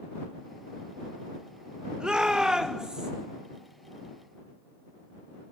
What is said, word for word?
(no speech)